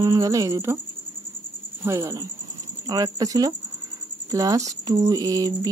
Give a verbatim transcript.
কেমন গেল এই দুটো হয়ে গেল। আর একটা ছিল প্লাস টু এ বি